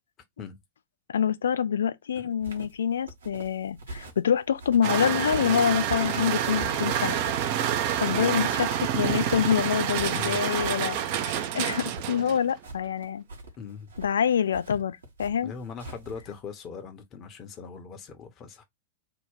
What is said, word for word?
إمم. أنا باستغرب دلوقتي إن في ناس آآ بتروح تخطب مع ولادها اللي هو مثلًا عنده اتنين وعشرين سَنة، فالجو متشحطط اللي هو لأ، يعني إمم. ده عيّل يعتبر، فاهم؟ أيوه، ما أنا لحد دلوقتي أخويا الصغير عنده اتنين وعشرين سَنة باقول له بس يا بابا اتفسح.